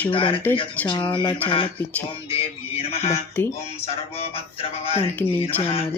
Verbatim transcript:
శివుడు అంటే చాలా చాలా పిచ్చి భక్తి, దానికి మించి అన్నది.